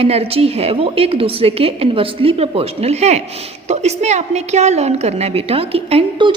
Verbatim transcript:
Energy है वो एक दूसरे के इन्वर्सली प्रोपोर्शनल है। तो इसमें आपने क्या लर्न करना है बेटा कि एन टू